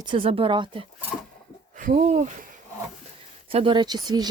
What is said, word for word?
це забирати. Фу. Це, до речі, свіжий